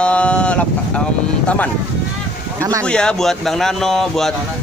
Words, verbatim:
uh, um, taman. Ditunggu ya buat Bang Nano, buat